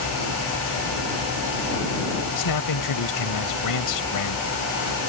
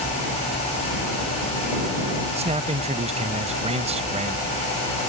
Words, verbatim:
Snap introduced him as Rance Rankin.